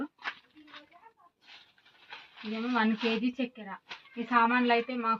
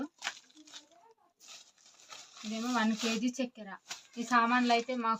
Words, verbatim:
ఇదేమో one KG చక్కెర. ఈ సామాన్లు అయితే మా